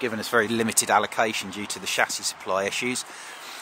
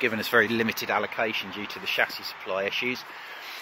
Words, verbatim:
given us very limited allocation due to the chassis supply issues.